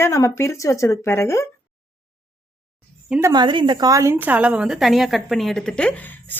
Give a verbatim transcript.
நம்ம பிரித்து வச்சதுக்கு பிறகு இந்த மாதிரி இந்த கால் இன்ச் அளவை வந்து தனியாக கட் பண்ணி எடுத்துட்டு